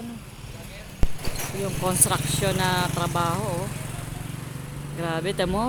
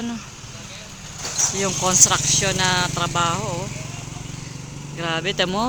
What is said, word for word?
Yung construction na trabaho. Grabe, tamo.